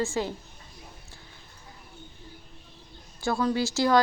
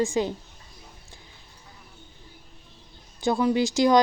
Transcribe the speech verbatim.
যখন বৃষ্টি হয়